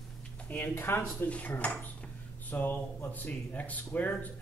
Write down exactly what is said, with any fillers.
and constant terms. So let's see, x squared